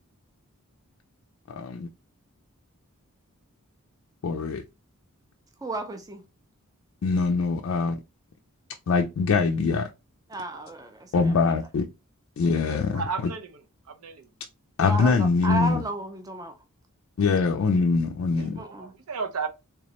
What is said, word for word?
Um, for it. Who I see? No, no. Um, like guy, yeah. Ah, or bad. Yeah. Abnan. I don't know what we're talking about. Yeah, only, only.